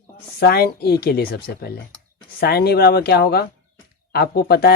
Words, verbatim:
sign ए के लिए सबसे पहले साइन ए बराबर क्या होगा, आपको पता है